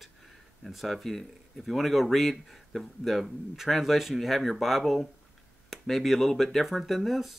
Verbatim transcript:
And so if you if you want to go read the the translation you have in your Bible, maybe a little bit different than this.